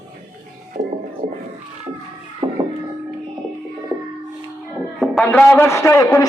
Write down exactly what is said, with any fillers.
पंधरा ऑगस्ट एकोणीसशे